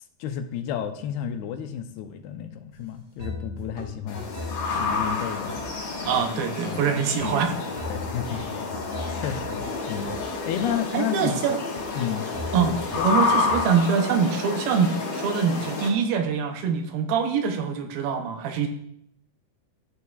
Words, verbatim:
就是比较倾向于逻辑性思维的那种，是吗？就是不不太喜欢语音类的。啊，对对，不是很喜欢。确实。嗯。哎，那哎那像，嗯嗯，我说我想知道，像你说像你说的，你是第一届这样，是你从高一的时候就知道吗？还是？